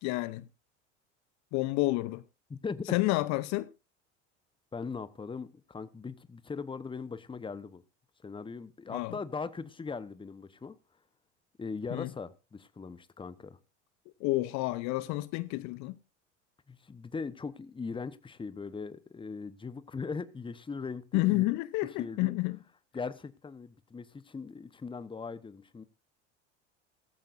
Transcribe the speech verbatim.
Yani bomba olurdu. Sen ne yaparsın? Ben ne yaparım? Kanka bir, bir kere bu arada benim başıma geldi bu. Senaryoyu Aa. hatta daha kötüsü geldi benim başıma. Ee, Hı. yarasa dışkılamıştı kanka. Oha, yarasa nasıl denk getirdi lan? Bir de çok iğrenç bir şey böyle e, cıvık ve yeşil renkte bir şeydi. Gerçekten hani bitmesi için içimden dua ediyordum. Şimdi